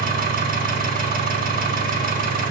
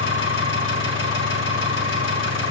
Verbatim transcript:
(no speech)